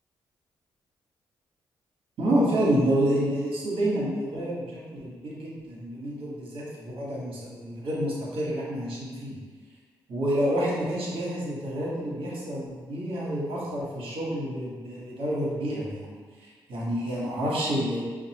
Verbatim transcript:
اه فعلا، لو الاسلوب دايما بيتغير بشكل كبير جدا اليومين دول بالذات في الوضع المس- الغير مستقر اللي احنا عايشين فيه. ولو الواحد ما كانش جاهز للتغيرات اللي بيحصل دي هيتأخر في الشغل ب- ب- بدرجة كبيرة يعني. يعني ما اعرفش